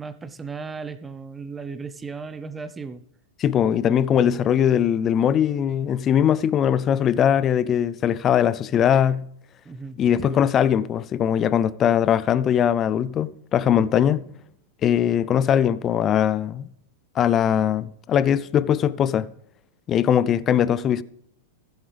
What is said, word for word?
más personales, como la depresión y cosas así, po. Sí, po, y también como el desarrollo del, del Mori en sí mismo, así como una persona solitaria, de que se alejaba de la sociedad. Ujú, Y sí, después po. conoce a alguien, pues, así como ya cuando está trabajando, ya más adulto, trabaja en montaña, eh, conoce a alguien, pues, a, a la, a la que es después su esposa. Y ahí como que cambia toda su visión.